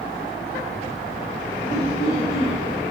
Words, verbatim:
(no speech)